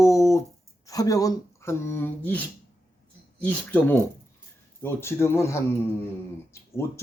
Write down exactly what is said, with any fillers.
요 화병은 한 이십, 이십 점 오, 요 지름은 한 오 점